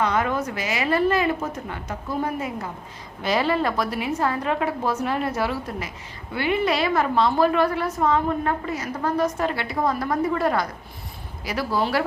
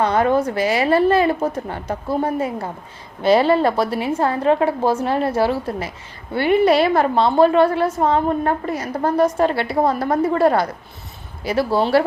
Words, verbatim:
ఆ రోజు వేలల్లో వెళ్ళిపోతున్నారు, తక్కువ మంది ఏం కాదు, వేలల్లో పొద్దున్న సాయంత్రం అక్కడికి భోజనాలు జరుగుతున్నాయి. వీళ్ళే మరి మామూలు రోజుల్లో స్వామి ఉన్నప్పుడు ఎంతమంది వస్తారు? గట్టిగా వంద మంది కూడా రాదు. ఏదో గోంగూర